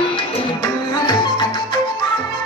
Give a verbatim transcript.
(no speech)